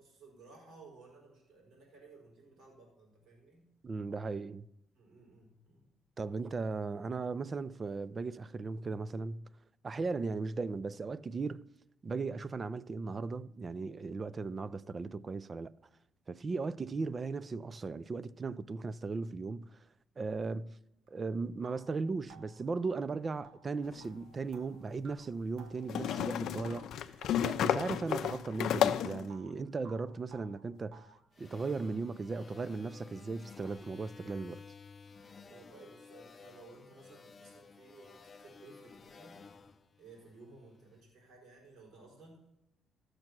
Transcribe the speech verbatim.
تخصص الجراحه، وهو اللي انا مش ان انا كاري الروتين بتاع البطنه، انت فاهمني. امم ده حقيقي. م- م- م- طب انت، انا مثلا في باجي في اخر اليوم كده مثلا، احيانا يعني مش دايما بس اوقات كتير، باجي اشوف انا عملت ايه النهارده، يعني الوقت اللي النهارده استغلته كويس ولا لا. ففي اوقات كتير بلاقي نفسي مقصر، يعني في وقت كتير انا كنت ممكن استغله في اليوم، آه، آه، ما بستغلوش، بس برضو انا برجع تاني نفس تاني يوم بعيد نفس اليوم تاني بنفس الوقت الضايع. مش عارف انا اتخطى منه ازاي. يعني انت جربت مثلا انك انت تغير من يومك ازاي، او تغير من نفسك ازاي في استغلال في موضوع استغلال الوقت؟ والله بص، انت لو انت مثلا مثلا في روتين في البيت بتنام آه، في اليوم وما بتعملش فيه حاجه، يعني لو ده قصدك،